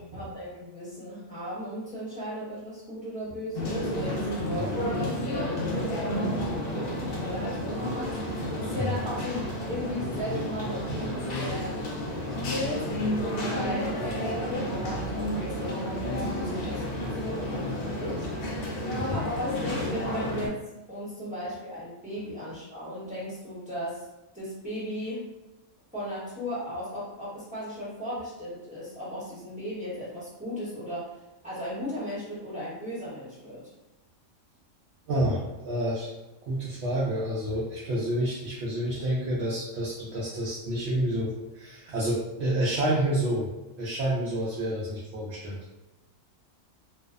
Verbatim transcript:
überhaupt ein Gewissen haben, um zu entscheiden, ob etwas gut oder böse ist? Oder ist es auch organisiert? Oder das ist ja dann auch irgendwie seltener, uns zum Beispiel ein Baby anschauen, und denkst du, dass das Baby von Natur aus, ob, ob es quasi schon vorbestimmt ist, ob aus diesem Baby jetzt etwas Gutes oder, also ein guter Mensch wird oder ein böser Mensch wird? Ah, äh, gute Frage. Also ich persönlich, ich persönlich denke, dass, dass, dass das nicht irgendwie so, also äh, es scheint mir so, es scheint mir so, als wäre das nicht vorbestimmt.